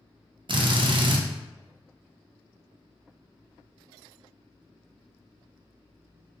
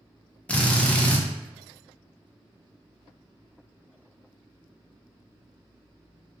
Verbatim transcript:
(no speech)